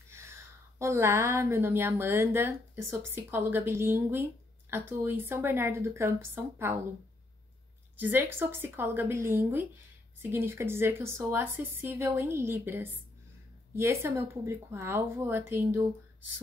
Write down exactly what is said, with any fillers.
Olá, meu nome é Amanda, eu sou psicóloga bilíngue, atuo em São Bernardo do Campo, São Paulo. Dizer que sou psicóloga bilíngue significa dizer que eu sou acessível em Libras. E esse é o meu público-alvo, eu atendo